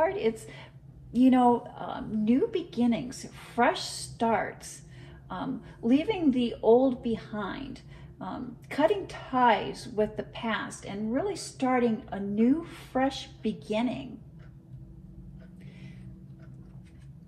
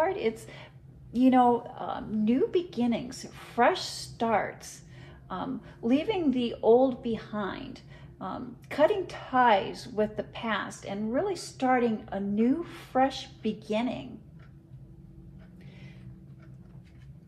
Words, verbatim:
It's, you know, um, new beginnings, fresh starts, um, leaving the old behind, um, cutting ties with the past, and really starting a new, fresh beginning.